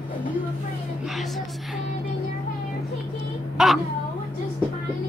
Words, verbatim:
Are you afraid of you so sad in your hair, Kiki? Ah! No, just fine.